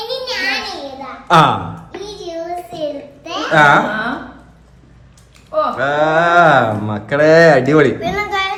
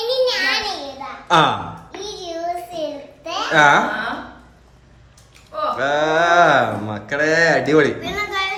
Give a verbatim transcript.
ആ ആ മക്കളെ അടിപൊളി.